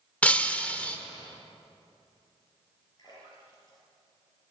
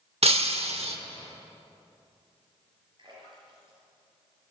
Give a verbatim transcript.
(no speech)